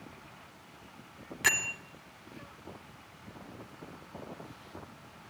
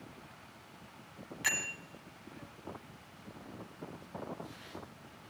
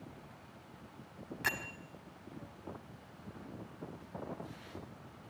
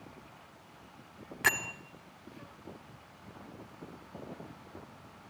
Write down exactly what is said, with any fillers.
(no speech)